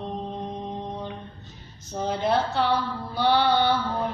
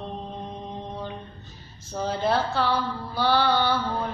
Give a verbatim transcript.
Shadaqallahul